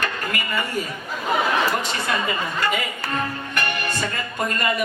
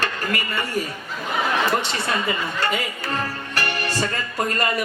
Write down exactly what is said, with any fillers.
मी नाहीये बक्षिसांना. ए सगळ्यात पहिला